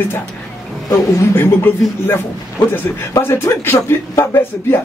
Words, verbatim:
hemoglobin level. What I say? But the twin trappy, Babes,